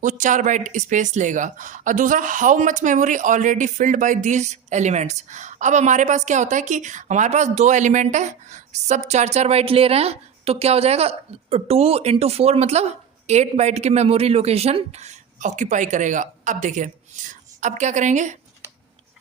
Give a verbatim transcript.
वो चार bite space लेगा। और दूसरा, how much memory already filled by these elements. अब हमारे पास क्या होता है कि हमारे पास दो एलिमेंट है, सब चार चार बाइट ले रहे हैं, तो क्या हो जाएगा, टू इंटू फोर मतलब एट बाइट की मेमोरी लोकेशन ऑक्यूपाई करेगा। अब देखिए, अब क्या करेंगे,